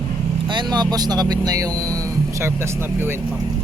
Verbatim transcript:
Ayun mga boss, nakabit na yung surplus na fuel pump.